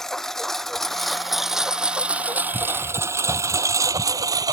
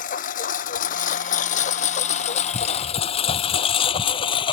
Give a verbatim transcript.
(no speech)